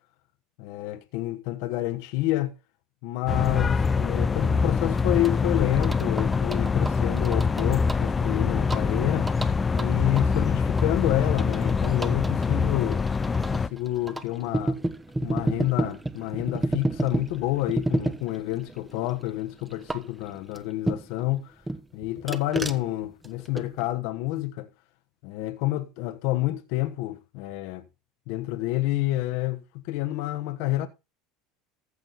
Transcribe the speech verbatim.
é, que tem tanta garantia, mas é, todo o processo foi, foi lento, eu fui crescendo aos poucos, construindo minha carreira e solidificando ela, né? Então eu consigo, consigo ter uma, uma, renda, uma renda fixa muito boa aí com, com eventos que eu toco, eventos que eu participo da, da organização e trabalho no, nesse mercado da música. É, como eu estou há muito tempo é, dentro dele, é, fui criando uma, uma carreira